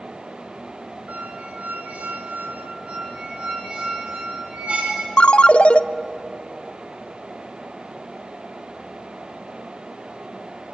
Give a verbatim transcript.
(no speech)